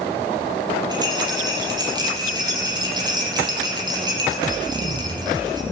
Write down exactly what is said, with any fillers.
(no speech)